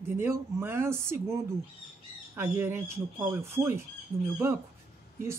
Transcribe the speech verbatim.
entendeu? Mas segundo a gerente no qual eu fui, no meu banco, isso